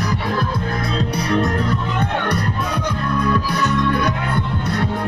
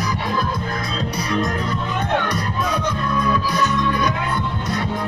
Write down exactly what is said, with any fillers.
(no speech)